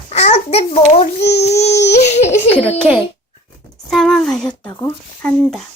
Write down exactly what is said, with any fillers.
아, 내 머리. 그렇게 사망하셨다고 한다.